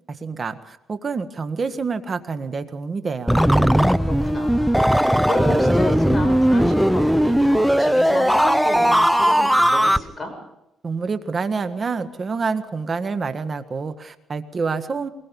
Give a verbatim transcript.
자신감 혹은 경계심을 파악하는 데 도움이 돼요. 그렇구나. 그럼 스트레스나 불안심을 동물에서 방법이 있을까? 동물이 불안해하면 조용한 공간을 마련하고 밝기와 소음